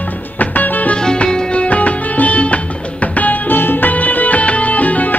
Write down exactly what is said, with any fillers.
(no speech)